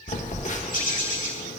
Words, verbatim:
(no speech)